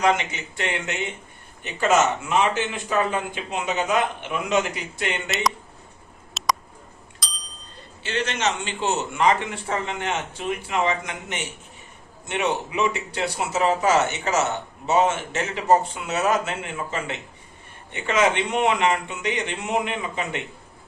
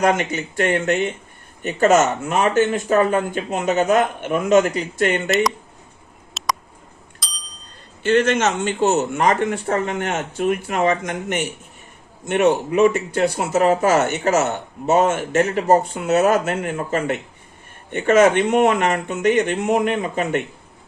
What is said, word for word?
దాన్ని క్లిక్ చేయండి. ఇక్కడ నాట్ ఇన్స్టాల్డ్ అని చెప్పి ఉంది కదా, రెండోది క్లిక్ చేయండి. ఈ విధంగా మీకు నాట్ ఇన్స్టాల్డ్ అని చూపించిన వాటిని మీరు బ్లూ టిక్ చేసుకున్న తర్వాత ఇక్కడ బా డెలిట్ బాక్స్ ఉంది కదా, దాన్ని నొక్కండి. ఇక్కడ రిమూవ్ అని అంటుంది, రిమూవ్ని నొక్కండి.